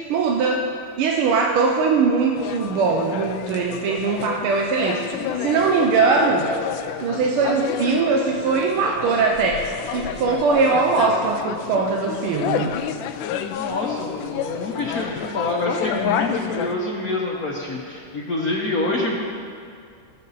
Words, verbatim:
Muda. E assim, o ator foi muito bom, muito. Ele fez um papel excelente. Se não me engano, não sei se foi um filme ou se foi um ator até, que concorreu ao Oscar por conta do filme. Nossa, nunca tinha ouvido falar, agora fiquei muito curioso mesmo pra assistir. Inclusive hoje,